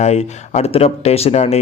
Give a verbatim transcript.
അടുത്തൊരു അപ്ഡേഷനാണ്